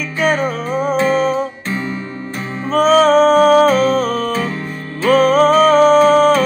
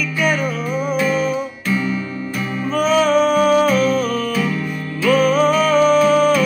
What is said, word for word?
करो वो